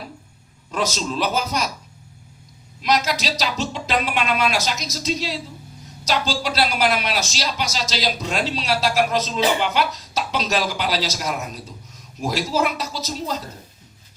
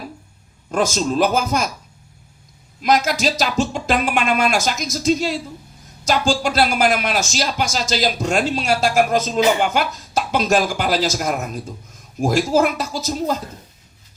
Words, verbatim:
Rasulullah wafat. Maka dia cabut pedang kemana-mana, saking sedihnya itu. Cabut pedang kemana-mana, siapa saja yang berani mengatakan Rasulullah wafat, tak penggal kepalanya sekarang itu. Wah, itu orang takut semua itu.